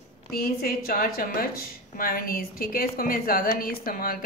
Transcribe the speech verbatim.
तीन से चार चम्मच मायोनीज, ठीक है। इसको मैं ज़्यादा नहीं इस्तेमाल